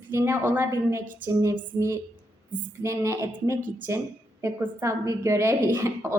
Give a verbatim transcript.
disipline olabilmek için, nefsimi disipline etmek için ve kutsal bir görev